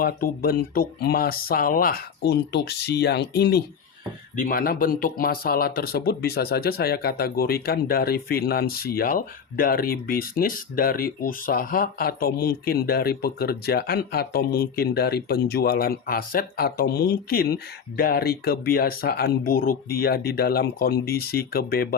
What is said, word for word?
Suatu bentuk masalah untuk siang ini, di mana bentuk masalah tersebut bisa saja saya kategorikan dari finansial, dari bisnis, dari usaha, atau mungkin dari pekerjaan, atau mungkin dari penjualan aset, atau mungkin dari kebiasaan buruk dia di dalam kondisi kebebasan